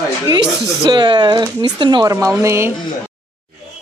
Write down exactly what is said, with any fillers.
Isuse, niste normalni.